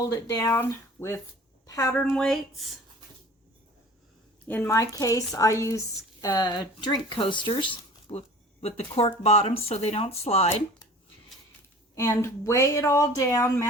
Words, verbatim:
hold it down with pattern weights. In my case, I use uh, drink coasters with, with the cork bottoms so they don't slide. And weigh it all down.